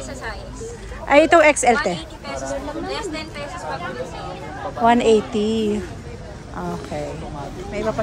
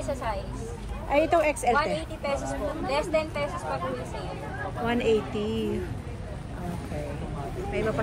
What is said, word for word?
Sa size. Ay, itong X L te. one eighty pesos. Less ten pesos pag ulit. one eighty. Okay. May iba pa